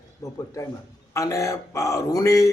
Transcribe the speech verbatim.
બપોર ટાઈમ અને રૂની